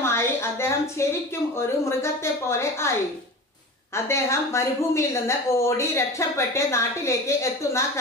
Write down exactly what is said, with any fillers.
അദ്ദേഹം ശരിക്കും ഒരു മൃഗത്തെ പോലെ ആയി. അദ്ദേഹം മരുഭൂമിയിൽ നിന്ന് ഓടി രക്ഷപ്പെട്ട് നാട്ടിലേക്ക് എത്തുന്ന